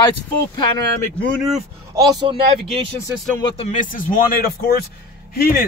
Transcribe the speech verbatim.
It's full panoramic moonroof, also navigation system, what the missus wanted, of course. Heated